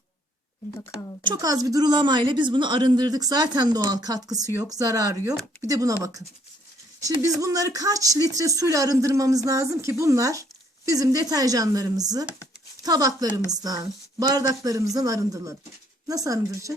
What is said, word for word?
Bunda kaldı. Çok az bir durulamayla biz bunu arındırdık. Zaten doğal, katkısı yok, zararı yok. Bir de buna bakın. Şimdi biz bunları kaç litre suyla arındırmamız lazım ki bunlar bizim deterjanlarımızı tabaklarımızdan, bardaklarımızdan arındıralım. Nasıl arındıracağız?